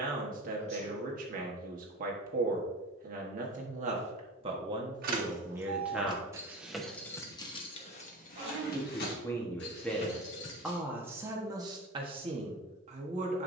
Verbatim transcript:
announced that Yes. a rich man he was quite poor, and had nothing left but one field near the town. Speak to his queen, you sin. Ah, sad must I seem. I would